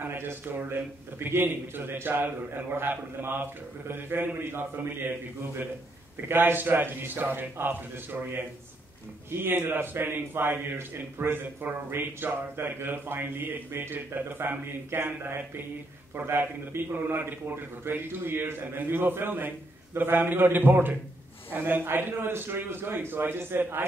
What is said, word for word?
and I just told them the beginning, which was their childhood, and what happened to them after. Because if anybody's not familiar, if you Google it, the guy's tragedy started after the story ends. He ended up spending five years in prison for a rape charge that a girl finally admitted that the family in Canada had paid for that thing. The people were not deported for twenty-two years, and when we were filming, the family got deported. And then I didn't know where the story was going, so I just said, I